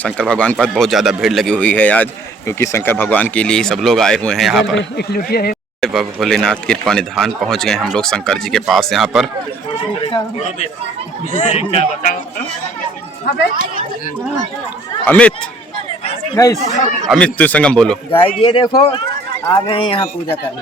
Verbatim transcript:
शंकर भगवान के पास बहुत ज़्यादा भीड़ लगी हुई है आज, क्योंकि शंकर भगवान के लिए सब लोग आए हुए हैं यहाँ पर। भोलेनाथ कृपा निधान पहुँच गए हम लोग शंकर जी के पास यहाँ पर। अमित अमित तू संगम बोलो। ये देखो आ गए यहाँ पूजा करने।